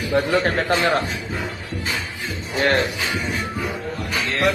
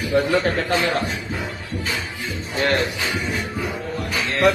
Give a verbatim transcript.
But look at the camera. Yes.